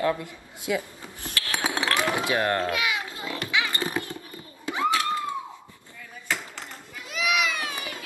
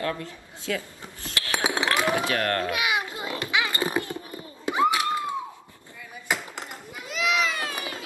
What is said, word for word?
Avi, sit. Good job.